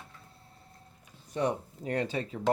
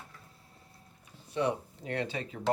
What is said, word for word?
So you're going to take your ball.